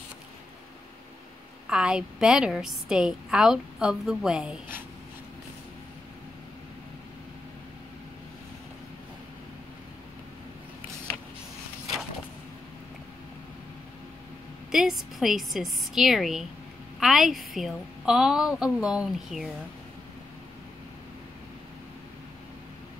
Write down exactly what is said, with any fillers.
I better stay out of the way. This place is scary. I feel all alone here.